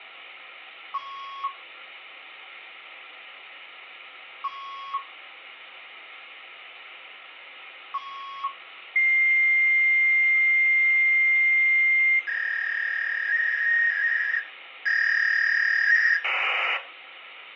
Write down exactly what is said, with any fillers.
(no speech)